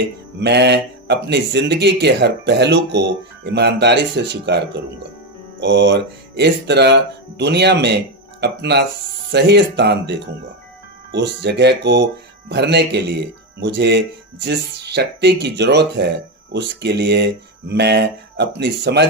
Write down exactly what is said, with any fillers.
मैं अपनी जिंदगी के हर पहलू को ईमानदारी से स्वीकार करूंगा और इस तरह दुनिया में अपना सही स्थान देखूंगा। उस जगह को भरने के लिए मुझे जिस शक्ति की जरूरत है उसके लिए मैं अपनी समझ